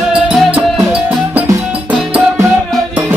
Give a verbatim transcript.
(no speech)